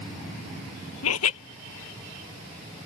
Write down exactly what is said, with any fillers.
(no speech)